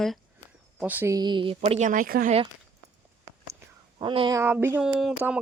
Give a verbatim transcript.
પછી પડિયા નાખ્યા છે અને આ બીજું તો આમાં